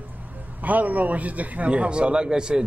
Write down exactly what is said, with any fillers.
I don't know what he's thinking about. Yeah, so like they said,